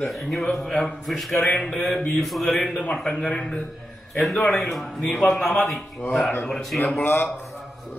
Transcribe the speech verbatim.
Fish curry ഉണ്ട്, beef കറി ഉണ്ട്, mutton കറി ഉണ്ട്, എന്തുവാണെങ്കിലും നീ വന്നാ മതി. കുറച്ച്